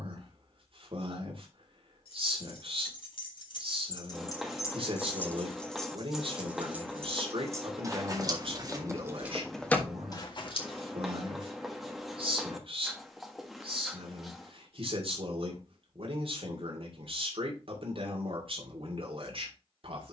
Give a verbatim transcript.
five, six, seven. He said slowly, wetting his finger making straight up and down marks along the ledge. Five, six, seven. He said slowly, wetting his finger and making straight up and down marks on the window ledge. Pop